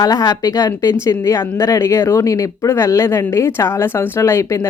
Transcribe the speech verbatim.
చాలా హ్యాపీగా అనిపించింది. అందరూ అడిగారు, నేను ఎప్పుడు వెళ్ళలేదండి, చాలా సంవత్సరాలు అయిపోయింది